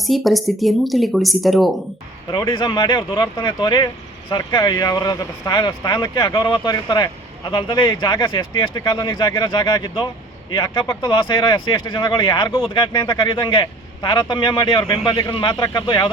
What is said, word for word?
ಪರಿಸ್ಥಿತಿಯನ್ನು ತಿಳಿಗೊಳಿಸಿದರು. ರೌಡಿಸಂ ಮಾಡಿ ಅವ್ರ ದುರಾರ್ಥನೆ ತೋರಿ ಸರ್ಕಾರ ಅವರ ಸ್ಥಾನಕ್ಕೆ ಅಗೌರವ ತೋರಿರ್ತಾರೆ. ಅದಲ್ಲದೆ ಈ ಜಾಗ ಎಸ್ ಟಿ ಎಸ್ ಟಿ ಕಾಲೋನಿಗೆ ಜಾಗ ಇರೋ ಜಾಗ ಆಗಿದ್ದು ಈ ಅಕ್ಕಪಕ್ಕದ ವಾಸ ಇರೋ ಎಸ್ ಸಿ ಎಸ್ ಟಿ ಜನಗಳು ಯಾರಿಗೂ ಉದ್ಘಾಟನೆ ಅಂತ ಕರೀದಂಗೆ ತಾರತಮ್ಯ ಮಾಡಿ ಅವ್ರ ಬೆಂಬಲಿಗರನ್ನ ಮಾತ್ರ ಕರೆದು ಯಾವುದೋ